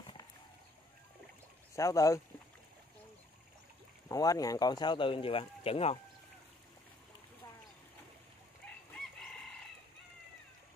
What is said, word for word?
sáu tư. Không quá ngàn con sáu tư anh chị bạn, chuẩn không?